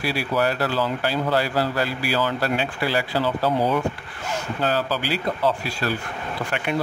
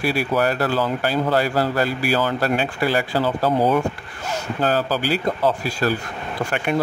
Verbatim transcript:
He required a long time horizon well beyond the next election of the most uh, public officials. The second